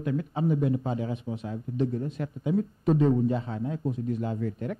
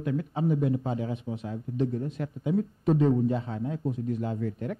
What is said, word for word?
tamit am na benn part de responsabilité dëgg la certes tamit tëddeewul njaaxaanaay qu'on se dise la vérité rek